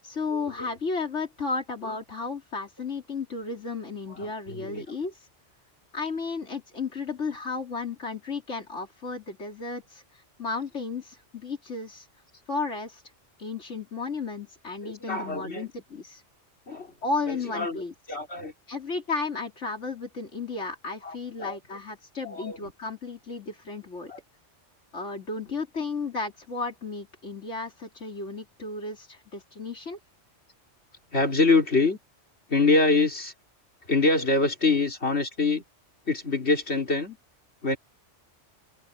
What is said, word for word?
So, have you ever thought about how fascinating tourism in India really is? I mean, it's incredible how one country can offer the deserts, mountains, beaches, forests, ancient monuments, and even the modern cities, all in one place. Every time I travel within India, I feel like I have stepped into a completely different world. Uh, don't you think that's what make India such a unique tourist destination? Absolutely. India is India's diversity is honestly its biggest strength. And when